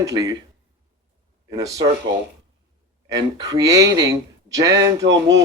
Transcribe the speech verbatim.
in a circle and creating gentle movement.